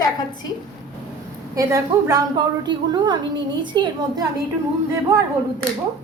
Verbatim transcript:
দেখাচ্ছি। এ দেখো ব্রাউন পাউরুটিগুলো আমি নিয়ে নিয়েছি, এর মধ্যে আমি একটু নুন দেবো আর হলুদ দেবো।